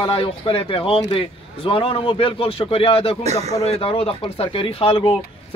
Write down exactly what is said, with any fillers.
یو ښکلی پیغام دی. ځوانانو مو بالکل شکریه ادا کوم د خپلو ادارو د خپل سرکاري خلکو